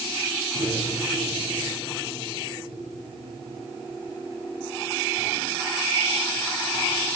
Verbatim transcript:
(no speech)